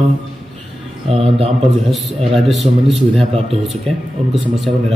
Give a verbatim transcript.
दाम पर जो है राजस्व संबंधी सुविधाएं प्राप्त हो सके और उनकी समस्या को